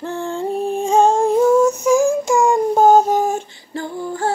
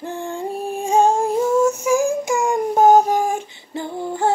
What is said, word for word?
Honey, how you think I'm bothered? No.